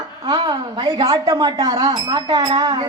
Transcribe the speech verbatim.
கை காட்ட மாட்டாரா மாட்டாரா